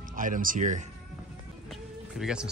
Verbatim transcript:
items here. Okay, we got some